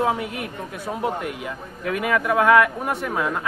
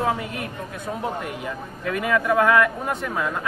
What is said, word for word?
amiguitos que son botellas, que vienen a trabajar una semana.